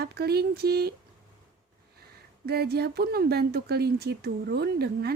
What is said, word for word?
kelinci. Gajah pun membantu kelinci turun dengan